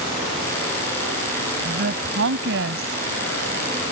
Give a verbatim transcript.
The Punkus.